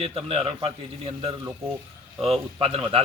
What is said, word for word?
તમને હરણફાળ તેજીની અંદર લોકો ઉત્પાદન વધારે